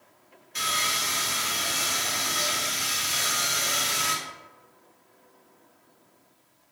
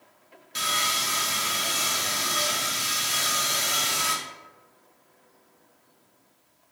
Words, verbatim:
(no speech)